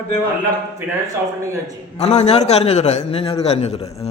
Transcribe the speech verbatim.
അണ്ണാ ഞാൻ ഒരു കാര്യം ചോദിച്ചോട്ടെ ഞാൻ ഒരു കാര്യം ചോദിച്ചോട്ടെ